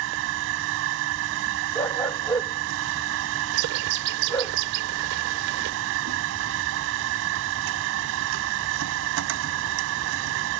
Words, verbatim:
(no speech)